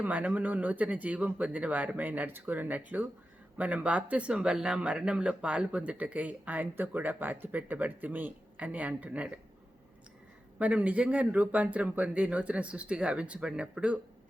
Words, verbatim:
మనమును నూతన జీవం పొందిన వారమై నడుచుకున్నట్లు మనం బాప్తిస్మం వలన మరణంలో పాలు పొందుటకై ఆయనతో కూడా పాతిపెట్టబడితిమి అని అంటున్నాడు. మనం నిజంగా రూపాంతరం పొంది నూతన సృష్టిగా గావించబడినప్పుడు